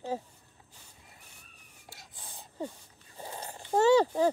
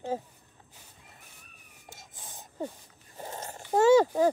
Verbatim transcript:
Oh. Oh. Oh. Oh.